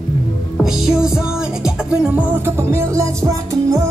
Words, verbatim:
Shoes on, get up in the morning, cup of milk, let's rock and roll.